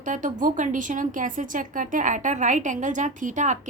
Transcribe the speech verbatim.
होता है तो वो कंडीशन हम कैसे चेक करते हैं, एट अ राइट एंगल जहाँ थीटा आपके